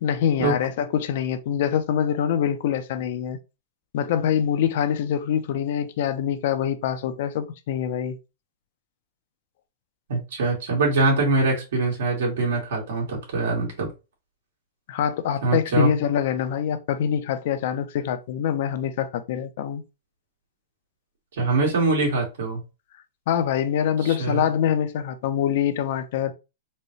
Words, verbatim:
नहीं तो यार, ऐसा कुछ नहीं है, तुम जैसा समझ रहे हो ना, बिल्कुल ऐसा नहीं है। मतलब भाई, मूली खाने से जरूरी थोड़ी ना है कि आदमी का वही पास होता है, ऐसा कुछ नहीं है भाई। अच्छा अच्छा, बट जहाँ तक मेरा एक्सपीरियंस है, जब भी मैं खाता हूँ तब तो यार मतलब हाँ, तो आपका समझ जाओ। एक्सपीरियंस अलग है ना भाई, आप कभी नहीं खाते, अचानक से खाते हो ना, मैं हमेशा खाते रहता हूँ। क्या हमेशा मूली खाते हो? हाँ भाई, मेरा मतलब अच्छा। सलाद में हमेशा खाता हूँ, मूली टमाटर।